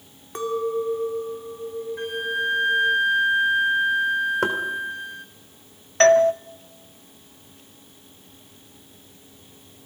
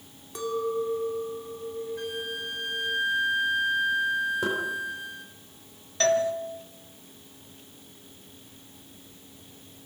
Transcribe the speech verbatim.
(no speech)